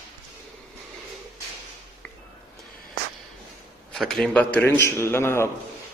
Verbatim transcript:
فاكرين بقى الترنش اللي انا